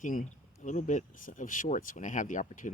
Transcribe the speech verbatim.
A little bit of shorts when I have the opportunity.